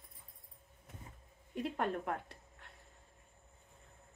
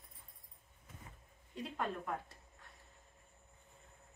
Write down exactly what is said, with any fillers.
ఇది పళ్ళు పార్ట్.